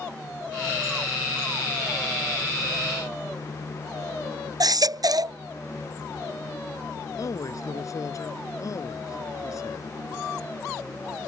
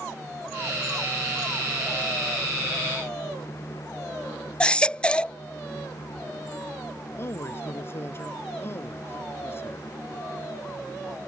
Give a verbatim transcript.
No worries, little soldier. No worries.